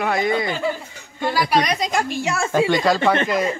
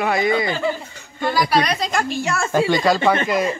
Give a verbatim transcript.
Ahí. Con la cabeza encaquillada. Explica el pan que